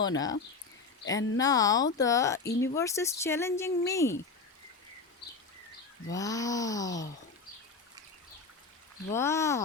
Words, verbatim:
And now the universe is challenging me. Wow. Wow.